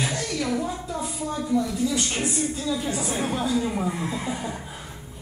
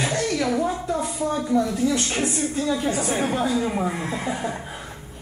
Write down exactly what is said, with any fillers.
Ei, what the fuck, mano? Eu tinha esquecido que tinha que essa do banho, mano.